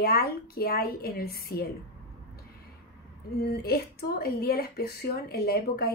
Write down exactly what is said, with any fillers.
real que hay en el cielo. Esto, el día de la expiación, en la época de